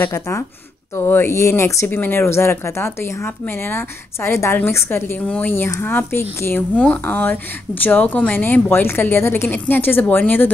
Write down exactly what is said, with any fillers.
रखा था। तो ये नेक्स्ट डे भी मैंने रोज़ा रखा था। तो यहाँ पे मैंने ना सारे दाल मिक्स कर ली हूँ। यहाँ पे गेहूँ और जौ को मैंने बॉईल कर लिया था, लेकिन इतने अच्छे से बॉईल नहीं है तो